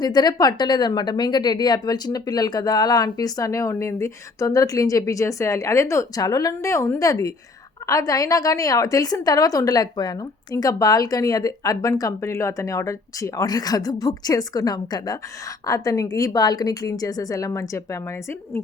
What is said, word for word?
నిద్రే పట్టలేదనమాట. మెయిన్గా teddy happy వాళ్ళు చిన్నపిల్లలు కదా, అలా అనిపిస్తూనే ఉండింది. తొందరగా క్లీన్ చేపించేసేయాలి, అదేందో చాలా రోజులుండే ఉంది అది అది అయినా కానీ తెలిసిన తర్వాత ఉండలేకపోయాను. ఇంకా బాల్కనీ అదే అర్బన్ కంపెనీలో అతన్ని ఆర్డర్ చే ఆర్డర్ కాదు బుక్ చేసుకున్నాం కదా, అతన్ని ఈ బాల్కనీ క్లీన్ చేసేసి వెళ్ళమని చెప్పామనేసి